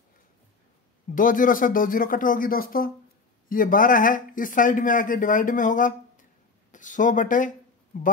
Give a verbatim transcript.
दो जीरो से दो जीरो कट होगी दोस्तों, ये बारह है, इस साइड में आके डिवाइड में होगा, सौ बटे